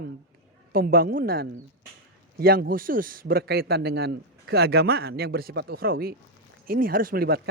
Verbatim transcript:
pembangunan yang khusus berkaitan dengan keagamaan yang bersifat ukhrawi, ini harus melibatkan